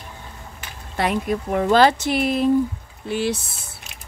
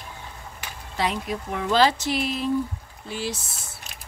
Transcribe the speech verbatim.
Thank you for watching. Please